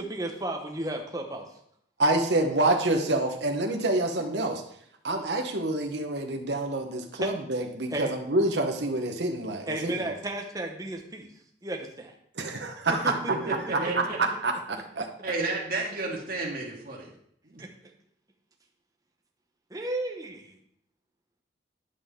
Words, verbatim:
P S five when you have Clubhouse? I said watch yourself, and let me tell y'all something else. I'm actually getting ready to download this club deck because hey, I'm really trying to see what it's hitting like. And then that hashtag D S Ps. You understand? Hey, that, that you understand made it funny. Hey.